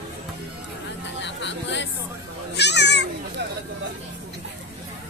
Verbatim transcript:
Halo Kak Bos. Halo.